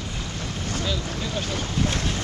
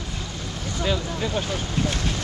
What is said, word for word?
Vem, vem com as